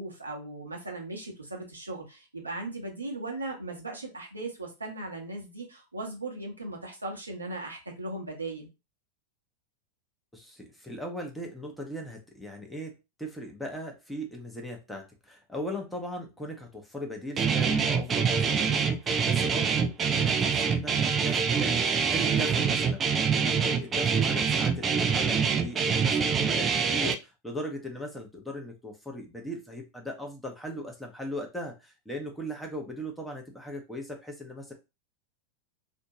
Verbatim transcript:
أو مثلًا مشيت وسابت الشغل، يبقى عندي بديل والّا ما اسبقش الأحداث واستنى على الناس دي واصبر يمكن ما تحصلش إن أنا أحتاج لهم بدايل؟ بُصّي، في الأول دي النقطة ديًّا هت يعني إيه، تفرق بقى في الميزانية بتاعتِك. أولًا طبعًا كونِك هتوفّري بديل ده ده أفضل مية في المية، بس برضه هتحسبي بقى الدخل الدخل مثلًا، يعني الدخل عدد ساعات العمل دي لدرجة إن مثلًا تقدري إنِّك توفّري بديل، فهيبقى ده أفضل حل وأسلم حل وقتها، لإن كل حاجة وبديله طبعًا هتبقى حاجة كويسة بحيث إن مثلًا